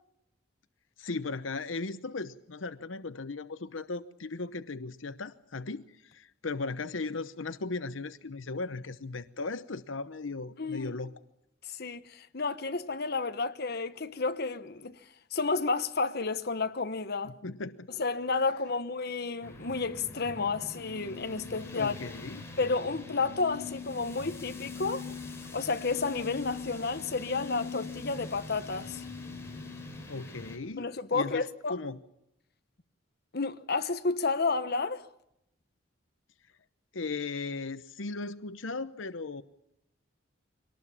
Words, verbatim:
Sí, por acá he visto, pues, no sé, ahorita me contás, digamos, un plato típico que te guste a, ta- a ti, pero por acá sí hay unos, unas combinaciones que uno dice, bueno, el que se inventó esto estaba medio, medio Mm, loco. sí, no, aquí en España la verdad que, que creo que somos más fáciles con la comida. O sea, nada como muy, muy extremo así en especial. Ok. Pero un plato así como muy típico, o sea, que es a nivel nacional, sería la tortilla de patatas. Ok. Bueno, Y supongo eso que es esto... como, ¿No- ¿Has escuchado hablar? eh, sí lo he escuchado, pero